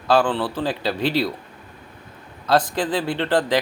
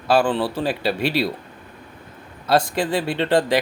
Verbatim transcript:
আরও নতুন একটা ভিডিও। আজকে যে ভিডিওটা দেখ